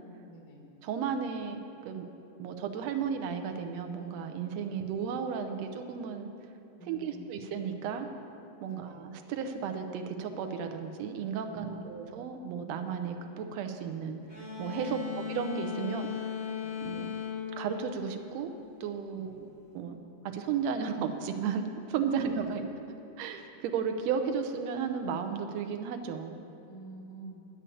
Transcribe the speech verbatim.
저만의 그 뭐 저도 할머니 나이가 되면 뭔가 인생의 노하우라는 게 쪼금은 생길 수도 있으니까 뭔가 스트레스 받을 때 대처법이라든지 인간관계에서 뭐 나만의 극복할 수 있는 뭐 해소법 이런 게 있으면 음 가르쳐 주고 싶고 또 어 아직 손자는 없지만 손자녀가 있 그거를 기억해 줬으면 하는 마음도 들긴 하죠. 음.